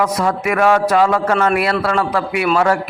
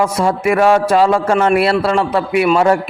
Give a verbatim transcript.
ಹತ್ತಿರ ಚಾಲಕನ ನಿಯಂತ್ರಣ ತಪ್ಪಿ ಮರಕ್ಕೆ